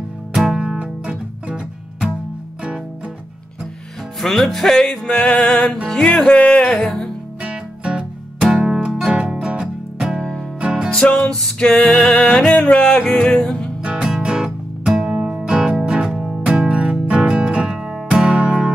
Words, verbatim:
From the pavement you had toned skin and ragged,